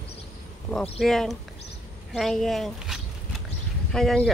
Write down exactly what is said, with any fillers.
một gang, hai gang, hai gang